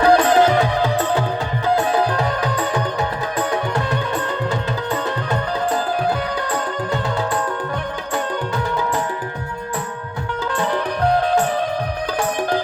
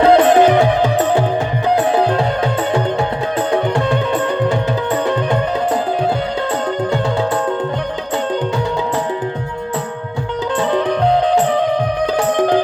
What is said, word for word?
(no speech)